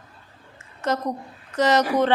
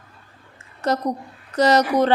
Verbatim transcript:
kekurangan